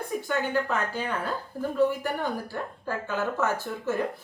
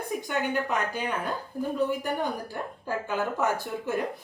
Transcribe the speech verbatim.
സിക്സാഗിൻ്റെ pattern ആണ്. ഇതും ബ്ലൂവിൽ തന്നെ വന്നിട്ട് റെഡ് കളർ പാച്ച് വർക്ക് വരും.